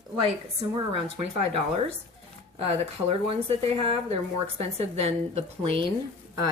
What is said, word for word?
like somewhere around twenty-five dollars. Uh, the colored ones that they have, they're more expensive than the plain